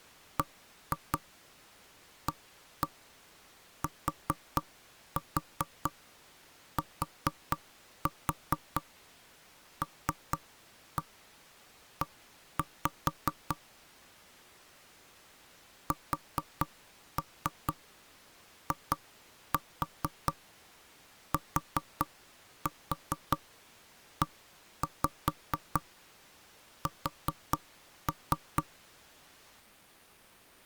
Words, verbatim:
(no speech)